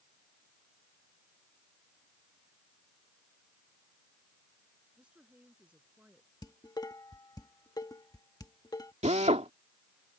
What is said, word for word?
Mister Haynes is a quiet